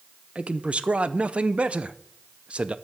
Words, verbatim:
"I can prescribe nothing better," said